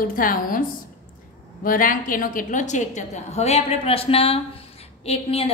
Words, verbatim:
ચતુર્થાંશ વળાંક એનો કેટલો છે એક ચતુર્થાંશ। હવે આપણે પ્રશ્ન એકની અંદર